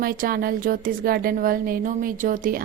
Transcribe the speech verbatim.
My channel జ్యోతిస్ garden world. నేను మీ జ్యోతి.